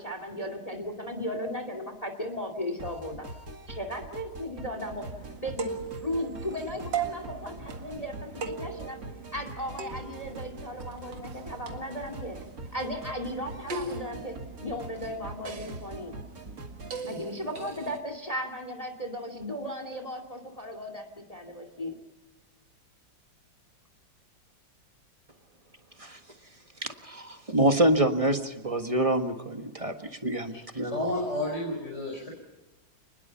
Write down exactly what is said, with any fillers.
شهروند دیالوگ کردی، گفتم من دیالوگ نکردم، من فکتای مافیاییش آوردم. چقدر ترسیدید آدمو به رو تو بنای گفتم من خودم تصمیم گرفتم فکر نشینم از آقای علیرضایی که حالا با هم بازی نکرد توقع ندارم که از این علیرام توقع دارم که یه عمر داری با هم بازی می‌کنید. مگه میشه با کارت دست شهروند اینقدر افتضاح باشید، دوگانه بازپرس و کارآگاه دستگیر کرده باشید؟ محسن جان مرسی بازی رو رام میکنی، تبریک میگم. عالی بودی داداش.